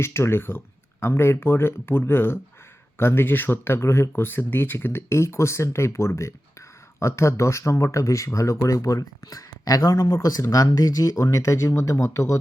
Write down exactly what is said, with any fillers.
বিশিষ্ট লেখক। আমরা এরপর পূর্বে গান্ধীজির সত্যাগ্রহের কোশ্চেন দিয়েছি, কিন্তু এই কোশ্চেনটাই পড়বে, অর্থাৎ দশ নম্বরটা বেশি ভালো করে পড়বে। এগারো নম্বর কোশ্চেন, গান্ধীজি ও নেতাজির মধ্যে মতগত